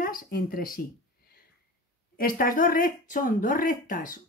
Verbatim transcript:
entre sí. Estas dos rectas son dos rectas